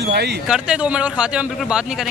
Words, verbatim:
भाई करते दो मिनट और खाते हैं, हम बिल्कुल बात नहीं करेंगे।